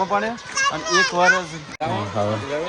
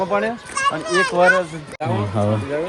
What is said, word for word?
પણ અને એક વાર